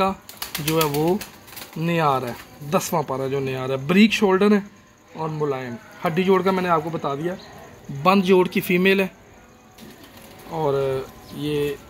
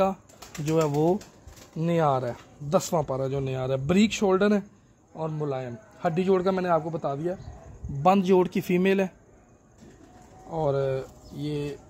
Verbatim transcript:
जो है वो नियार है, दसवां पारा जो नियार है, ब्रीक शोल्डर है और मुलायम। हड्डी जोड़ का मैंने आपको बता दिया, बंद जोड़ की फ़ीमेल है और ये